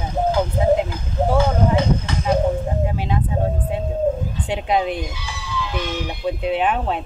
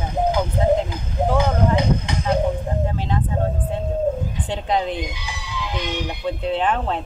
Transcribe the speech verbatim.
Constantemente, todos los años es una constante amenaza a los incendios cerca de, de la fuente de agua.